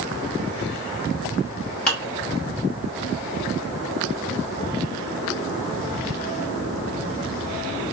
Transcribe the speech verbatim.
(no speech)